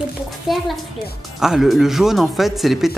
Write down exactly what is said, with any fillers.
C'est pour faire la fleur. Ah, le, le jaune en fait, c'est les pétales.